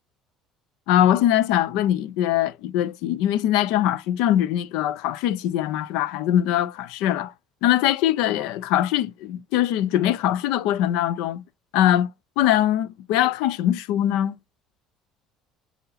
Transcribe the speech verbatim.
啊，我现在想问你一个一个题，因为现在正好是正值那个考试期间嘛，是吧？孩子们都要考试了。那么在这个呃考试，就是准备考试的过程当中，嗯、不能不要看什么书呢？